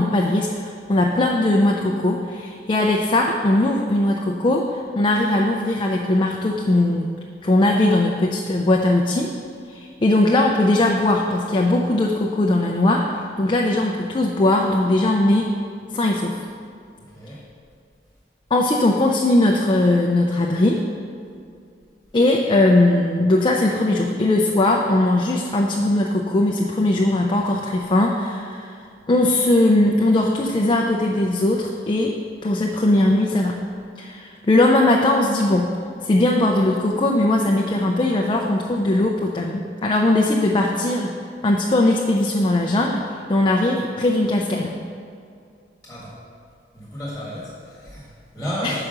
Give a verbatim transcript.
pas de risque, on a plein de noix de coco. Et avec ça, on ouvre une noix de coco, on arrive à l'ouvrir avec le marteau qui nous, qu'on avait dans notre petite boîte à outils. Et donc là, on peut déjà boire parce qu'il y a beaucoup d'eau de coco dans la noix. Donc là, déjà, on peut tous boire. Donc déjà, on est sain et sauf. Ensuite, on continue notre, notre abri. Et euh, donc ça, c'est le premier jour. Et le soir, on mange juste un petit bout de noix de coco, mais c'est le premier jour, on n'a pas encore très faim. On, se, on dort tous les uns à côté des autres et pour cette première nuit, ça va. Le lendemain matin, on se dit, bon, c'est bien de boire de l'eau de coco, mais moi, ça m'écœure un peu, il va falloir qu'on trouve de l'eau potable. Alors, on décide de partir un petit peu en expédition dans la jungle et on arrive près d'une cascade. Ah, du coup, là, ça arrête. Là...